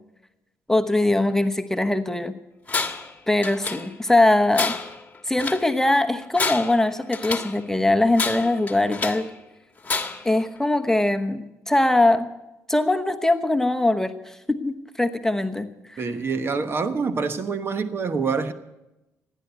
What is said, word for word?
otro idioma que ni siquiera es el tuyo. Pero sí, o sea, siento que ya es como, bueno, eso que tú dices, de que ya la gente deja de jugar y tal, es como que, o sea, son buenos tiempos que no van a volver, prácticamente. Sí, y algo, algo que me parece muy mágico de jugar